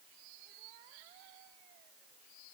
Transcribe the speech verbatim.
(no speech)